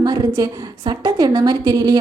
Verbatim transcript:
மாதிரி இருந்துச்சு. சட்டை தேடின மாதிரி தெரியலையே